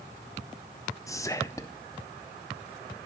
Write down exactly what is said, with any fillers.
Z.